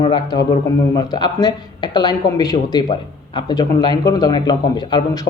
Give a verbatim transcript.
রাখতে হবে ওরকম নিয়ম রাখতে হবে। আপনি একটা লাইন কম বেশি হতেই পারে, আপনি যখন লাইন করবেন তখন একটা কম বেশি, এবং